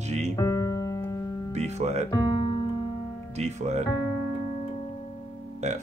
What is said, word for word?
G, B flat, D flat, F.